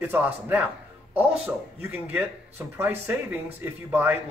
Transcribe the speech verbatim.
It's awesome. Now, also, you can get some price savings if you buy